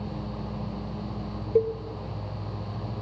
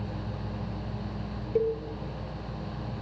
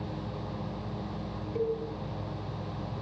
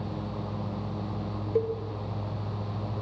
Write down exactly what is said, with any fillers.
(no speech)